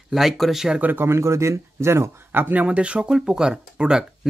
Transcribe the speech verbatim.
like করে share করে comment করে দিন যেন আপনি আমাদের সকল প্রকার প্রোডাক্ট